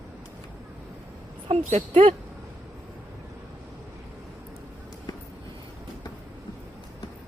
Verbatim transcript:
삼 세트?